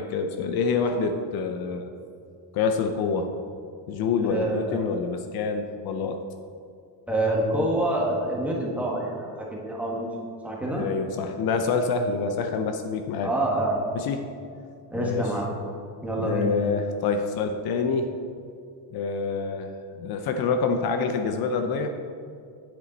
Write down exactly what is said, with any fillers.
كده بسؤال، ايه هي وحدة آه، قياس القوة؟ جول ولا نيوتن ولا باسكال ولا وات؟ آه القوة نيوتن طبعا، يعني أنا متأكد إن هي اه نيوتن، صح كده؟ ايوه صح، ده سؤال سهل بسخن بس بيك معاك. اه اه. ماشي. ماشي يا معلم. ماشي. يلا بينا. آه طيب سؤال تاني. آه فاكر الرقم بتاع عجلة الجاذبية الأرضية؟